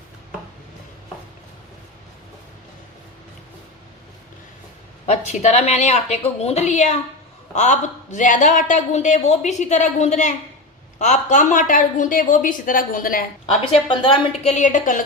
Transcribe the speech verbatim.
अच्छी तरह मैंने आटे को गूंद लिया। आप ज्यादा आटा गूंदे वो भी इसी तरह गूंदना है, आप कम आटा गूंदे वो भी इसी तरह गूंदना है। अब इसे पंद्रह मिनट के लिए ढक्कन